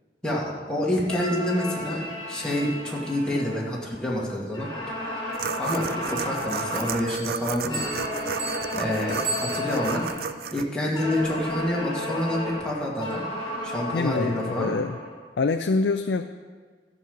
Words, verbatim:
Ya o ilk geldiğinde mesela şey çok iyi değildi, ben hatırlıyorum o sezonu. Ama ufak da mesela on yaşında falan değil. Ee, hatırlıyorum onu. İlk geldiğinde çok iyi oynayamadı. Sonradan bir parladı adam. Şampiyonlar Ligi'nde falan. Alex'i mi diyorsun yok?